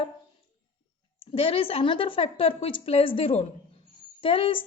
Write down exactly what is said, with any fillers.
there is another factor which plays the role. There is